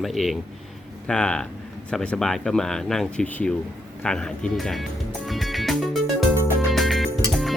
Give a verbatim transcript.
มาเองถ้าสบายๆก็มานั่งชิวๆทานอาหารที่นี่ได้